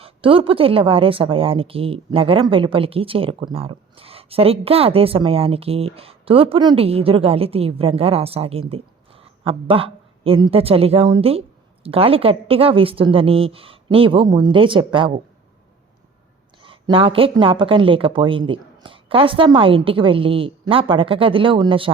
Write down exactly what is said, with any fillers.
తూర్పు తెల్లవారే సమయానికి నగరం వెలుపలికి చేరుకున్నారు. సరిగ్గా అదే సమయానికి తూర్పు నుండి ఈదురుగాలి తీవ్రంగా రాసాగింది. అబ్బా, ఎంత చలిగా ఉంది! గాలి గట్టిగా వీస్తుందని నీవు ముందే చెప్పావు. నాకే జ్ఞాపకం లేకపోయింది. కాస్త మా ఇంటికి వెళ్ళి నా పడక గదిలో ఉన్న